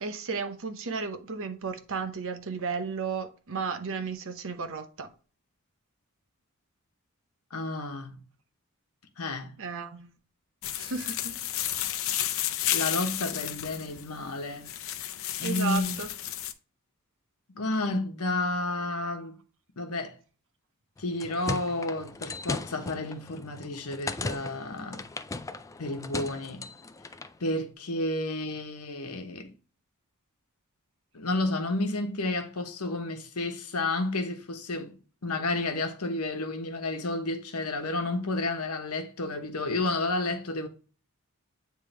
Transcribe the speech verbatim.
essere un funzionario proprio importante di alto livello, ma di un'amministrazione corrotta. Ah, eh, Eh. la lotta tra il bene e il male. Mm, Esatto. guarda, vabbè, ti dirò per forza fare l'informatrice per, eh, per i buoni, perché non lo so, non mi sentirei a posto con me stessa, anche se fosse una carica di alto livello, quindi magari soldi, eccetera, però non potrei andare a letto, capito? Io quando vado a letto devo